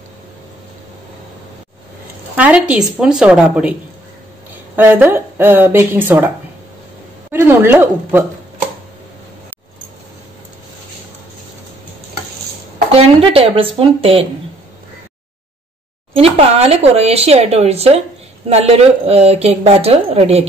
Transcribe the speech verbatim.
അര ടീസ്പൂൺ സോഡാപ്പൊടി, അതായത് baking soda, ഒരു നുള്ള് ഉപ്പ്, രണ്ട് ടേബിൾ സ്പൂൺ തേൻ. ഇനി പാല് കുറേശ്ശെയായിട്ട് ഒഴിച്ച് നല്ലൊരു കേക്ക് ബാറ്റർ റെഡിയാക്കി.